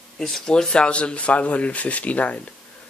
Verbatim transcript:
is four thousand five hundred fifty-nine.